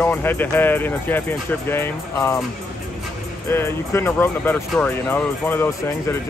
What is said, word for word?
Going head-to-head in a championship game, um, uh, you couldn't have written a better story, you know? It was one of those things that it just